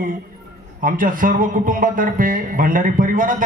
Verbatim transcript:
आमच्या सर्व कुटुंबातर्फे भंडारी परिवारात